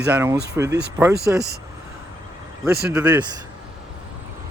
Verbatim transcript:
these animals through this process. Listen to this.